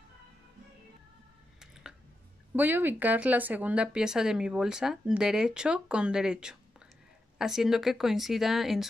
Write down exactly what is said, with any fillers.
Voy a ubicar la segunda pieza de mi bolsa derecho con derecho, haciendo que coincida en